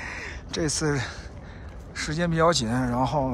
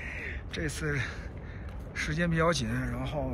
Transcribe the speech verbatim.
这次时间比较紧，然后